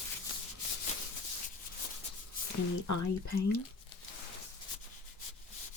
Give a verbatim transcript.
Any eye pain?